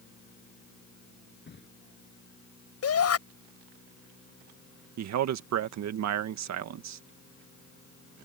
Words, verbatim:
He held his breath in admiring silence.